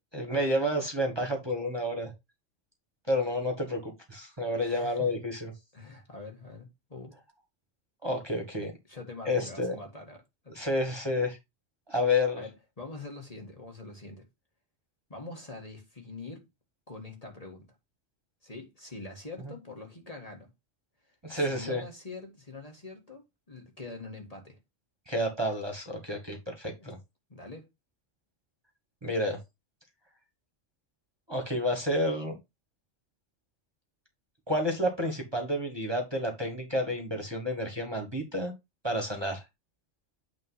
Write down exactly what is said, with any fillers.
Eh, Me llevas ventaja por una hora, pero no, no te preocupes. Ahora ya va lo difícil. A ver, a ver. Uh, Ok, ok. ya te mato, me vas a Este, matar. A ver. sí, sí. Sí. A ver, A ver, vamos a hacer lo siguiente, vamos a hacer lo siguiente. Vamos a definir con esta pregunta. ¿Sí? Si la acierto, por lógica gano. sí, sí, Si sí. no la acierto, si no la acierto, l- queda en un empate. Queda tablas. Ok, ok, perfecto. ¿Dale? Mira, ok, va a ser. ¿Cuál es la principal debilidad de la técnica de inversión de energía maldita para sanar?